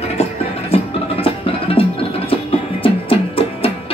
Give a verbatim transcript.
(no speech)